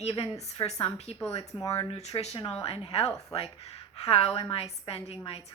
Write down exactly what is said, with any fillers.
even for some people, it's more nutritional and health. Like, how am I spending my